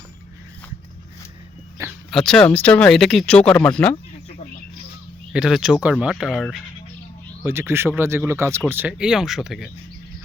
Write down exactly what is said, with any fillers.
আচ্ছা মিস্টার ভাই, এটা কি চৌকার মাঠ না? এটা হচ্ছে চৌকার মাঠ। আর ওই যে কৃষকরা যেগুলো কাজ করছে এই অংশ থেকে